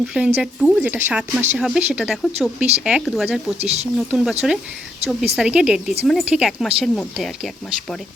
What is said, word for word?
Influenza two যেটা সাত মাসে হবে সেটা দেখো চব্বিশ এক দু হাজার পঁচিশ নতুন বছরে চব্বিশ তারিখে ডেট দিয়েছে, মানে ঠিক এক মাসের মধ্যে আর কি, এক মাস পরে।